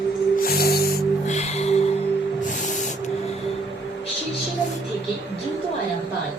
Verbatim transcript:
শীর্ষগামী থেকে দ্রুত আয়াম পাল